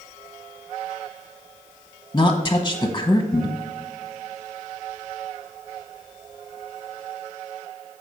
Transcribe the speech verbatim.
Not touch the curtain?